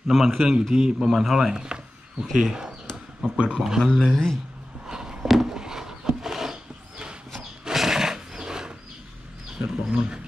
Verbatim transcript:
น้ำมันเครื่องอยู่ที่ประมาณเท่าไหร่โอเคมาเปิดปล่องกันเลยเปิดปล่องกัน